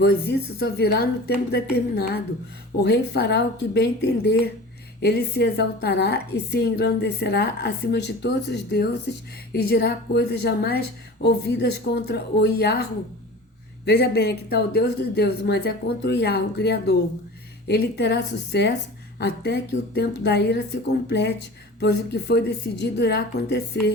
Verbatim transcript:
pois isso só virá no tempo determinado. O rei fará o que bem entender. Ele se exaltará e se engrandecerá acima de todos os deuses e dirá coisas jamais ouvidas contra o Iahue. Veja bem, aqui está o Deus dos deuses, mas é contra o Iahue, o Criador. Ele terá sucesso até que o tempo da ira se complete, pois o que foi decidido irá acontecer.